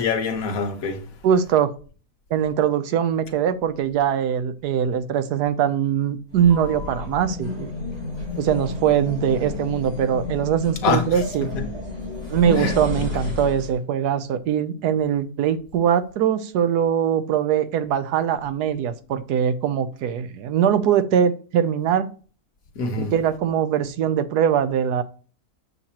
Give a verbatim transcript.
Ya bien, ajá, ok. Justo en la introducción me quedé porque ya el, el trescientos sesenta n- no dio para más y, y se nos fue de este mundo, pero el Assassin's Creed Ah, tres sí, me gustó, me encantó ese juegazo. Y en el Play cuatro solo probé el Valhalla a medias porque como que no lo pude te- terminar ujú. porque era como versión de prueba de la